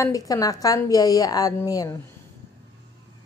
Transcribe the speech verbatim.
dikenakan biaya admin.